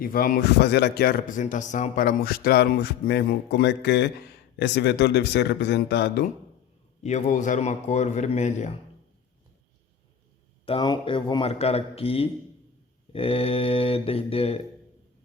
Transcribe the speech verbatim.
e vamos fazer aqui a representação para mostrarmos mesmo como é que esse vetor deve ser representado. E eu vou usar uma cor vermelha. Então eu vou marcar aqui é, desde